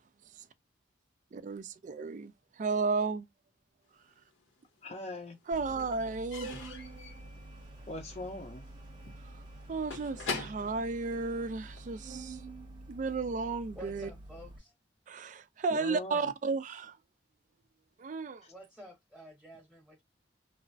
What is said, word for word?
Very scary. Hello? Hi. Hi. What's wrong? Oh, just tired. Just been a long day. What's up, folks? Hello. Mm. What's up, uh, Jasmine? What